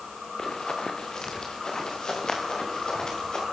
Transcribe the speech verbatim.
(no speech)